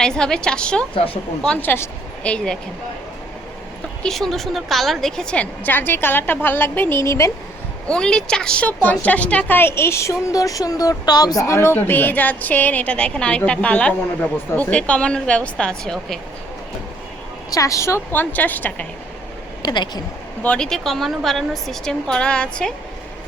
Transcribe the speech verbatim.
Price হবে চারশো পঞ্চাশ। এই দেখেন কি সুন্দর সুন্দর কালার দেখেছেন, যার যে কালারটা ভালো লাগবে নিয়ে নেবেন। অনলি চারশো পঞ্চাশ টাকায় এই সুন্দর সুন্দর টপস গুলো পেয়ে যাচ্ছেন। এটা দেখেন আরেকটা কালার, বুকে কমানোর ব্যবস্থা আছে। ওকে, চারশো পঞ্চাশ টাকায়। এটা দেখেন বডিতে কমানো বাড়ানোর সিস্টেম করা আছে।